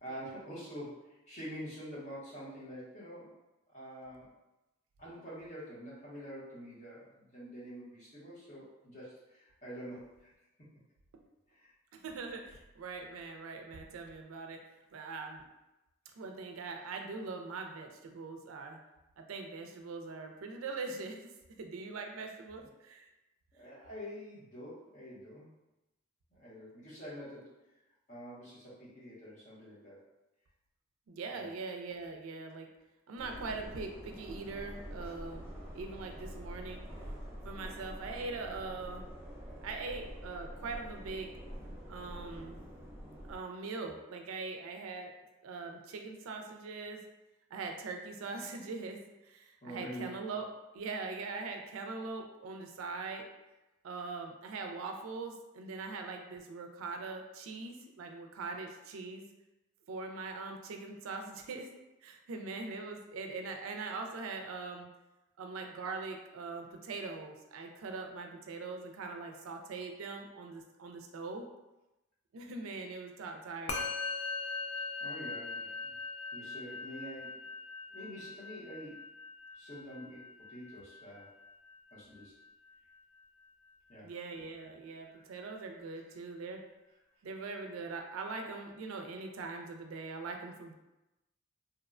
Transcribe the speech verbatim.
And also, she mentioned about something like, you know, uh, unfamiliar to not familiar to me, the, the, the name of festival. So just, I don't know. Right, man, right, man. Tell me about it. But um, one thing I, I do love my vegetables. Uh, I think vegetables are pretty delicious. Do you like vegetables? Uh, I do, I do, I do. Because I'm not a, uh, which is a picky eater or something like that. Yeah, yeah, yeah, yeah. Like I'm not quite a pick, picky eater. Uh, even like this morning for myself, I ate a, uh, I ate uh, quite of a big um, um, meal. Like I, I had uh, chicken sausages. I had turkey sausages. I had cantaloupe. Yeah, yeah. I had cantaloupe on the side. Um, I had waffles, and then I had like this ricotta cheese, like ricotta cheese for my um chicken sausages. And man, it was it, and I and I also had um um like garlic uh potatoes. I cut up my potatoes and kind of like sautéed them on the on the stove. Man, it was top tier. Oh yeah, you said me. Uh, me basically I seldom eat potatoes uh, as this. Yeah. Yeah, yeah, yeah. Potatoes are good too. They're they're very good. I, I like them, you know, any times of the day. I like them for